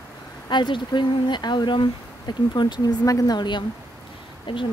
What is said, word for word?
ale też dopełniony aurą, takim połączeniem z magnolią. Także